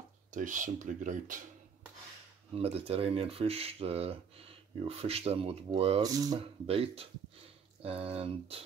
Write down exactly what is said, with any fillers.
They're simply great Mediterranean fish. The, you fish them with worm bait, and